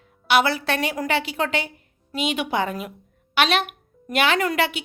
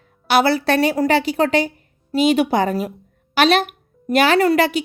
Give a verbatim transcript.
അവൾ തന്നെ ഉണ്ടാക്കിക്കോട്ടെ, നീതു പറഞ്ഞു. അല്ല, ഞാൻ ഉണ്ടാക്കി